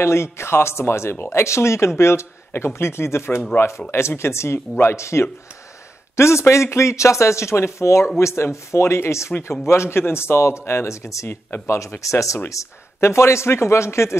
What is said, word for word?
highly customizable. Actually, you can build a completely different rifle, as we can see right here. This is basically just a S G twenty-four with the M forty A three conversion kit installed, and as you can see, a bunch of accessories. The M forty A three conversion kit is